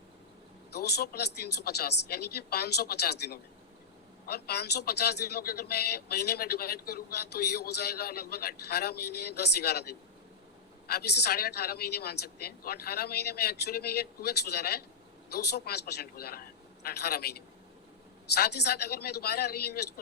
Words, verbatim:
दो सौ प्लस तीन सौ पचास यानी कि पाँच सौ पचास दिनों में, और पाँच सौ पचास दिनों के अगर मैं महीने में डिवाइड करूंगा तो ये हो जाएगा लगभग अट्ठारह महीने दस ग्यारह दिन। आप इसे साढ़े अठारह महीने मान सकते हैं। तो अठारह महीने में एक्चुअली में ये टू एक्स हो जा रहा है, दो सौ पाँच परसेंट हो जा रहा है अठारह महीने में। साथ ही साथ अगर मैं दोबारा री इन्वेस्ट